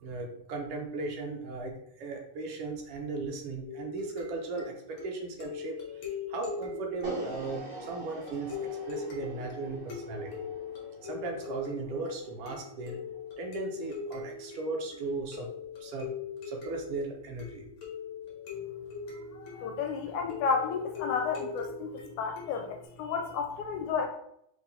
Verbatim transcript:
uh, contemplation, uh, uh, patience, and uh, listening. And these uh, cultural expectations can shape how comfortable uh, someone feels expressing their natural personality, sometimes causing introverts to mask their tendency or extroverts to sup- sup- suppress their energy. Totally, and traveling is another interesting perspective. Extroverts often enjoy